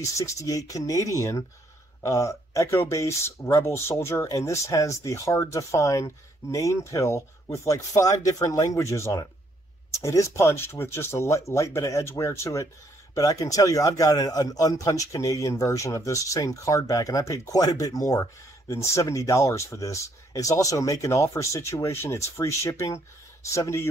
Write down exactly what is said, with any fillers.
sixty-eight Canadian uh, Echo Base Rebel Soldier, and this has the hard-to-find name pill with like five different languages on it. It is punched with just a light, light bit of edge wear to it, but I can tell you I've got an, an unpunched Canadian version of this same card back, and I paid quite a bit more than seventy dollars for this. It's also a make an offer situation. It's free shipping, seventy